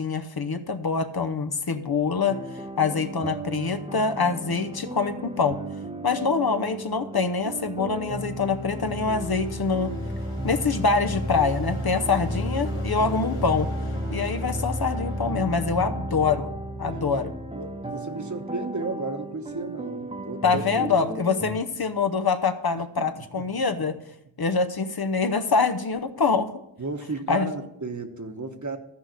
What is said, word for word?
frita, botam cebola, azeitona preta, azeite e come com pão. Mas normalmente não tem nem a cebola, nem a azeitona preta, nem o azeite no... nesses bares de praia, né? Tem a sardinha e eu arrumo um pão. E aí vai só sardinha e pão mesmo, mas eu adoro, adoro. Você me surpreendeu agora, não conhecia não. Tá vendo? Ó, porque você me ensinou do vatapá no prato de comida, eu já te ensinei da sardinha no pão. Vou ficar Aí... atento, vou ficar